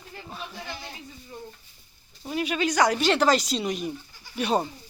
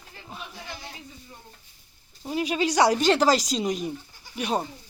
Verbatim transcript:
Вони вже вилізали. Біжи, давай сіну їм. Бігом.